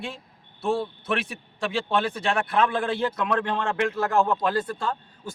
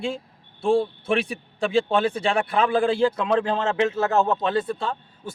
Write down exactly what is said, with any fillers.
तो थोड़ी सी तबीयत पहले से ज़्यादा ख़राब लग रही है। कमर में हमारा बेल्ट लगा हुआ पहले से था,